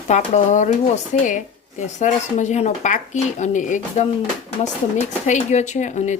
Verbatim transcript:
તો આપણો હલવો છે તે સરસ મજાનો પાકી અને એકદમ મસ્ત મિક્સ થઈ ગયો છે અને